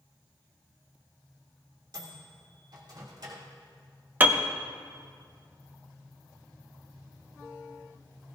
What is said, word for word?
(no speech)